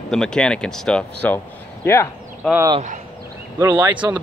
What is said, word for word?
the mechanic and stuff. So yeah, uh, little lights on the